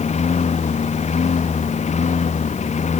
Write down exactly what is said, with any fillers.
(no speech)